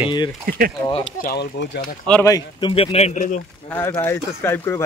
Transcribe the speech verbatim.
और चावल बहुत ज्यादा। और भाई तुम भी अपना इंट्रो दो। हाय भाई, सब्सक्राइब करो भाई।